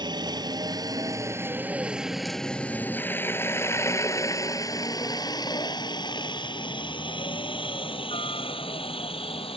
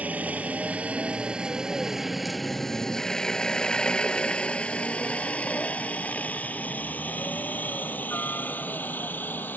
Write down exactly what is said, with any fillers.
(no speech)